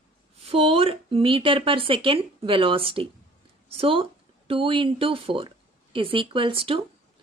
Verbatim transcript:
four meter per second velocity. So two into four is equals to